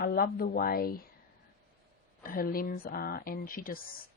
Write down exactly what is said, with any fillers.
I love the way her limbs are, and she just